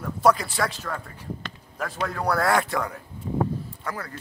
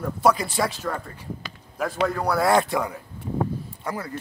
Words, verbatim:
The fucking sex traffic. That's why you don't want to act on it. I'm gonna get